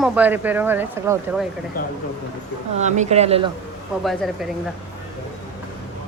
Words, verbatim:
Mobile repair वगैरे सगळं होते बघा इकडे. आम्ही इकडे आलेलो मोबाईलच्या रिपेअरिंगला.